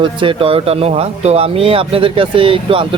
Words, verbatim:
হচ্ছে টয়োটা নোহা। তো আমি আপনাদের কাছে একটু আন্তরিক